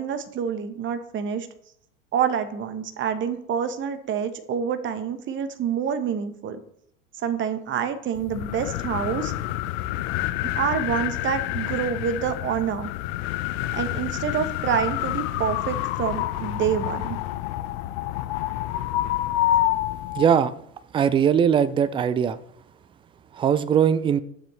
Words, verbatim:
us slowly, not finished all at once. Adding personal touch over time feels more meaningful. Sometimes I think the best house are ones that grow with the honor and instead of trying to be perfect from day one. Yeah, I really like that idea. House growing in